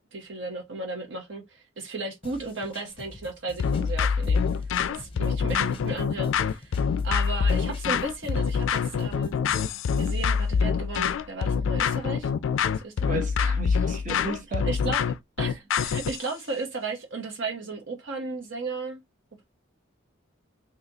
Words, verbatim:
wie viele dann auch immer damit machen, ist vielleicht gut und beim Rest denke ich nach drei Sekunden so, ja, okay, nee, das möchte ich mir nicht mehr anhören. Aber ich habe so ein bisschen, also ich habe jetzt ähm, gesehen, warte, wer hat gewonnen? Wer war das nochmal? Österreich? Das Österreich? Weiß nicht, was ich wieder nicht kann. Ich glaube, ich glaube, es war Österreich und das war irgendwie so ein Opernsänger.